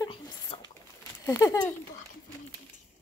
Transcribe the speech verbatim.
I'm so good.